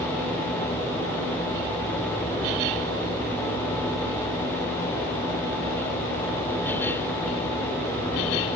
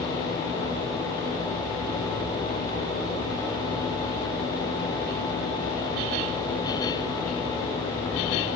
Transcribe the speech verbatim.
(no speech)